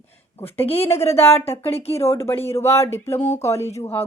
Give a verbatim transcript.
ಕುಷ್ಟಗಿ ನಗರದ ಟಕ್ಕಳಿಕಿ ರೋಡ್ ಬಳಿ ಇರುವ ಡಿಪ್ಲೊಮೊ ಕಾಲೇಜು ಹಾಗೂ